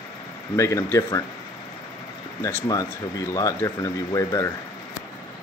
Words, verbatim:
making them different. Next month, he'll be a lot different. It'll be way better.